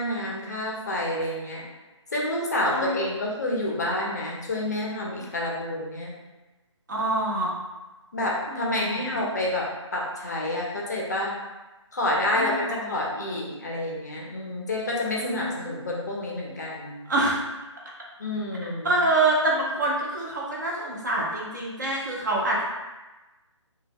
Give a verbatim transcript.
งานค่าไฟอะไรอย่างเงี้ยซึ่งลูกสาวตัวเองก็คืออยู่บ้านนะช่วยแม่ทำอีการาบูเนี่ยอ๋อแบบทำไมไม่เอาไปแบบปรับใช้อะเข้าใจเปล่าขอได้แล้วก็จะขออีกอะไรอย่างเงี้ยอืมเจ๊ก็จะไม่สนับสนุนคนพวกนี้เหมือนกันอืเออมแต่บางคนก็คือเขาก็น่าสงสารจริงๆเจ้คือเขาอาจ